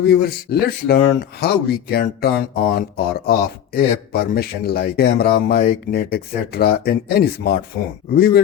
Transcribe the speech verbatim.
Viewers, let's learn how we can turn on or off app permission like camera, mic, net, et cetera in any smartphone. We will